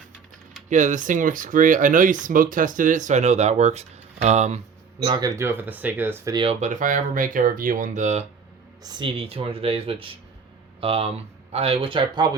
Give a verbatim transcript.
Yeah, this thing works great. I know you smoke tested it, so I know that works. Um, I'm not going to do it for the sake of this video, but if I ever make a review on the C D two hundred A's, which, um, I, which I probably